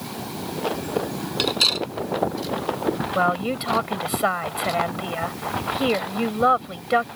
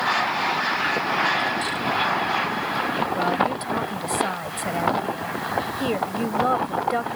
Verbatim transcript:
Well, you talking to Side, said Althea. Here, you lovely duck